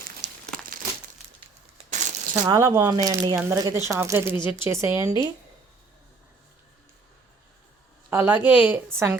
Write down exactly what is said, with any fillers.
చాలా బాగున్నాయండి. అందరికైతే షాప్కి అయితే విజిట్ చేసేయండి. అలాగే సంక్రాంతి